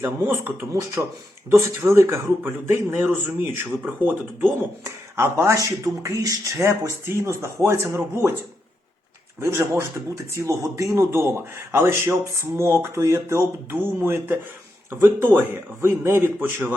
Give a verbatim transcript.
для мозку, тому що досить велика група людей не розуміють, що ви приходите додому, а ваші думки ще постійно знаходяться на роботі. Ви вже можете бути цілу годину вдома, але ще обсмоктуєте, обдумуєте. В ітогі ви не відпочиваєте.